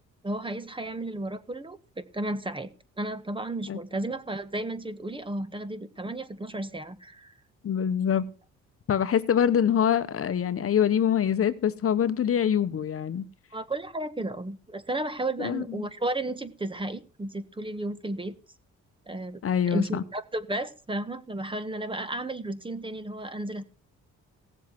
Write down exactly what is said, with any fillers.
هو هيصحى يعمل اللي وراه كله في الثمان ساعات. انا طبعا مش ملتزمه، فزي ما انت بتقولي اه هتاخدي الثمانية في اتناشر ساعه. بالظبط. فبحس برضو ان هو يعني ايوه ليه مميزات، بس هو برضو ليه عيوبه يعني. هو كل حاجه كده اه، بس انا بحاول بقى إن- وحوار ان انت بتزهقي انت طول اليوم في البيت، آه، ايوه انت صح. اللابتوب بس، فاهمه؟ فبحاول ان انا بقى اعمل روتين تاني اللي هو انزل